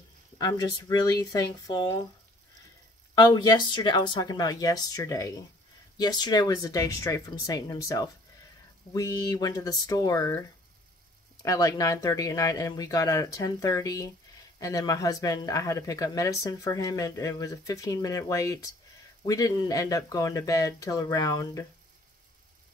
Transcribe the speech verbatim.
I'm just really thankful. Oh, yesterday, I was talking about yesterday. Yesterday was a day straight from Satan himself. We went to the store at like nine thirty at night, and we got out at ten thirty. And then my husband, I had to pick up medicine for him, and it was a fifteen minute wait. We didn't end up going to bed till around